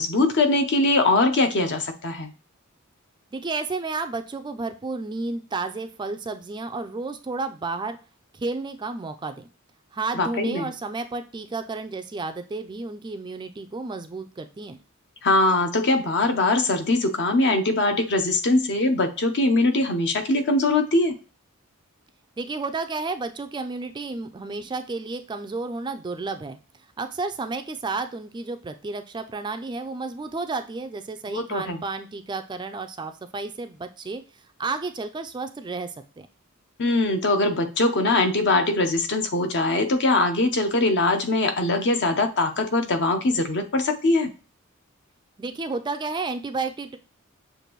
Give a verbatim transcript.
मजबूत करने के लिए और क्या किया जा सकता है? देखिए, ऐसे में आप बच्चों को भरपूर नींद, ताज़े फल, सब्जियां और रोज़ थोड़ा बाहर खेलने का मौका दें। हाथ वाक़ई धोने में? और समय पर टीकाकरण जैसी आदतें भी उनकी इम्यूनिटी को मजबूत करती हैं। हाँ, तो क्या बार-बार सर्दी-जुकाम या एंटीबायोटिक रेजिस्टेंस से बच्चों की इम्यूनिटी हमेशा के लिए कमज़ोर होती है? देखिए, होता क्या है, बच्चों की इम्यूनिटी हमेशा के लिए कमज़ोर होना दुर्लभ है। अक्सर समय के साथ उनकी जो प्रतिरक्षा प्रणाली है वो मजबूत हो जाती है। जैसे वो सही तो खान है। पान, टीकाकरण और साफ सफाई से बच्चे आगे चलकर स्वस्थ रह सकते हैं। हुँ, तो अगर बच्चों को ना एंटीबायोटिक रेजिस्टेंस हो जाए, तो क्या आगे चलकर इलाज में अलग या ज़्यादा ताकतवर दवाओं की ज़रूरत पड़ सकती है? देखिए, होता क्या है, एंटीबायोटिक